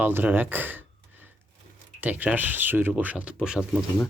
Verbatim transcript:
kaldırarak tekrar suyunu boşaltıp boşaltmadığını